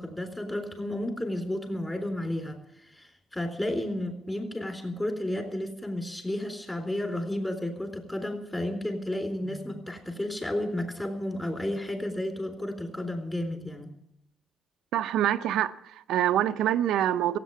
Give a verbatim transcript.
مقدسة لدرجة هما ممكن يظبطوا مواعيدهم عليها. فهتلاقي ان يمكن عشان كرة اليد لسه مش ليها الشعبية الرهيبة زي كرة القدم، فيمكن تلاقي ان الناس ما بتحتفلش قوي بمكسبهم او اي حاجة زي كرة القدم جامد يعني. صح، معاكي حق. آه وانا كمان موضوع